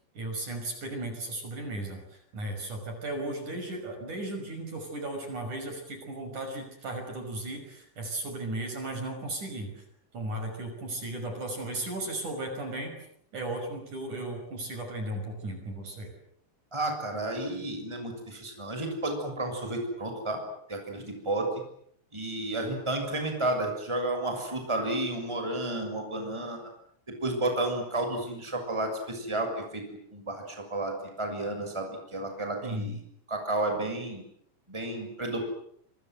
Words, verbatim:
Eu sempre experimento essa sobremesa, né? Só que até hoje, desde, desde o dia em que eu fui da última vez, eu fiquei com vontade de tentar reproduzir essa sobremesa, mas não consegui. Tomara que eu consiga da próxima vez. Se você souber também, é ótimo que eu, eu consigo aprender um pouquinho com você. Ah, cara, aí não é muito difícil não. A gente pode comprar um sorvete pronto, tá? Tem aqueles de pote. E a gente dá uma incrementada. A gente joga uma fruta ali, um morango, uma banana. Depois bota um caldozinho de chocolate especial, que é feito com barra de chocolate italiana, sabe? Que ela, aquela Sim. que o cacau é bem, bem predo-